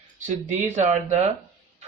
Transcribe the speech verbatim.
So these are the